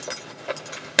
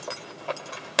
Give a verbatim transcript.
(no speech)